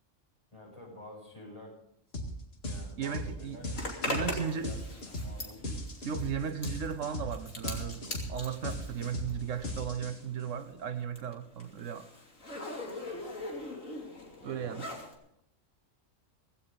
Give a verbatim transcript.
Evet, tabii bazı şehirler yemek yemek zinciri yok yemek zincirleri falan da var mesela. Hani anlaşma yapmışlar. Yemek zinciri gerçekten olan yemek zinciri var. Aynı yemekler var falan. Öyle var. Öyle yani.